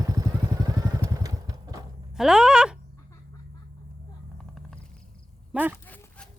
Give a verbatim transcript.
ฮัลโหลมา